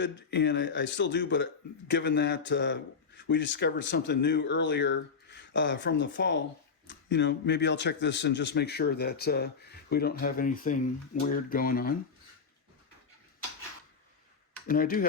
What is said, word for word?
and I, I still do, but given that uh, we discovered something new earlier uh, from the fall, you know, maybe I'll check this and just make sure that uh, we don't have anything weird going on. And I do have